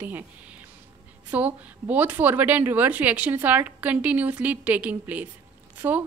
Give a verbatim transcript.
सकते हैं। So both forward and reverse reactions are continuously taking place. So